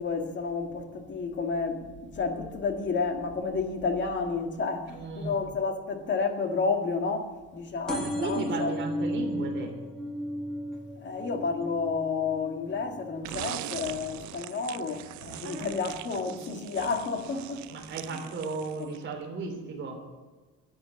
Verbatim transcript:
si sono comportati come, cioè brutto da dire, ma come degli italiani, cioè mm. non se l'aspetterebbe proprio, no? Diciamo. Quindi parli tante lingue te? Eh, io parlo inglese, francese, spagnolo, italiano, siciliano. Ma hai fatto liceo linguistico?